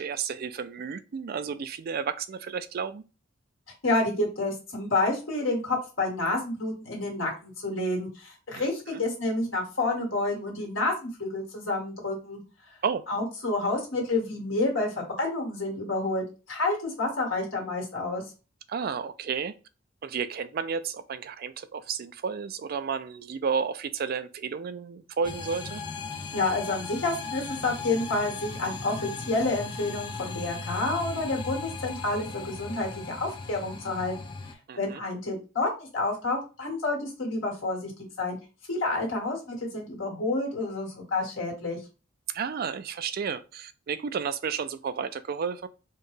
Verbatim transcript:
Erste-Hilfe-Mythen, also die viele Erwachsene vielleicht glauben? Ja, die gibt es. Zum Beispiel den Kopf bei Nasenbluten in den Nacken zu legen. Richtig ist nämlich nach vorne beugen und die Nasenflügel zusammendrücken. Oh, Auch so Hausmittel wie Mehl bei Verbrennungen sind überholt. Kaltes Wasser reicht da meist aus. ah, okay. Und wie erkennt man jetzt, ob ein Geheimtipp auch sinnvoll ist oder man lieber offizielle Empfehlungen folgen sollte? Ja, also am sichersten ist es auf jeden Fall, sich an offizielle Empfehlungen von B R K oder der Bundeszentrale für gesundheitliche Aufklärung zu halten. Wenn Mhm. ein Tipp dort nicht auftaucht, dann solltest du lieber vorsichtig sein. Viele alte Hausmittel sind überholt oder sogar schädlich. Ah, ich verstehe. Nee, gut, dann hast du mir schon super weitergeholfen.